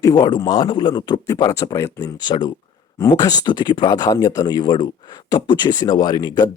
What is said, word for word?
అట్టివాడు మానవులను తృప్తిపరచ ప్రయత్నించడు, ముఖస్థుతికి ప్రాధాన్యతను ఇవ్వడు, తప్పు చేసిన వారిని గద్ద